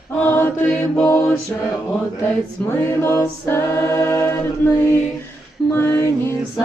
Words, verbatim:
А ти, Боже, Отець милосердний, мені